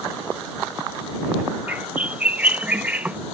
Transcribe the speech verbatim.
(no speech)